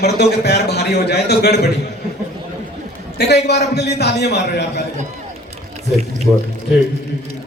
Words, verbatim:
मर्दों के पैर भारी हो जाए तो गड़बड़ी। देखो एक बार अपने लिए तालियां मारो यार।